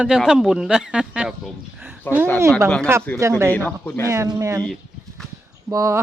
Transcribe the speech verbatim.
มันจังทำบุญเด้อครับผมบังคับจังไดเนาะคุณแม่ดีบ่